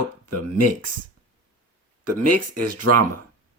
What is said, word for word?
the mix. The mix is drama.